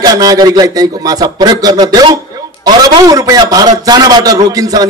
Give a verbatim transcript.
का नागरिकलाई त्यहीको माछा प्रयोग गर्न देऊ। अरबौं रुपैयाँ भारत जानबाट रोकिन्छ।